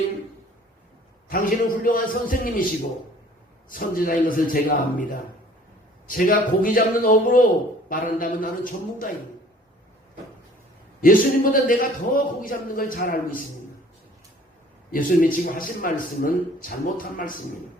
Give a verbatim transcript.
당신은 훌륭한 선생님이시고 선지자인 것을 제가 압니다. 제가 고기 잡는 업으로 말한다면 나는 전문가입니다. 예수님보다 내가 더 고기 잡는 걸 잘 알고 있습니다. 예수님이 지금 하신 말씀은 잘못한 말씀입니다.